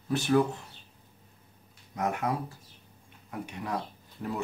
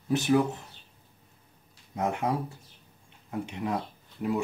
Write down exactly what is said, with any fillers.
مسلوق مع الحامض. عندك هنا